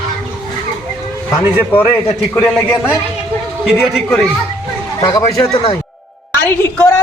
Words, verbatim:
পানি যে পরে এটা ঠিক করিয়া লাগিয়া না কি দিয়ে ঠিক করি টাকা পয়সা তো নাই গাড়ি ঠিক করা